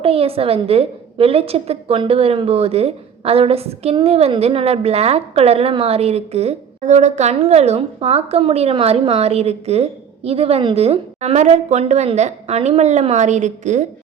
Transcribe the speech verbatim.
டார்டாய்ஸை வந்து வெளிச்சத்துக்கு கொண்டு வரும்போது அதோட ஸ்கின்னு வந்து நல்லா பிளாக் கலரில் மாறி இருக்கு. அதோட கண்களும் பார்க்க முடிகிற மாதிரி மாறி இருக்கு. இது வந்து அமரர் கொண்டு வந்த அனிமலில் மாறி இருக்கு.